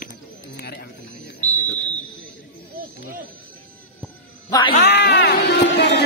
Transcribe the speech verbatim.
Ngarek aku tenang aja. Wah.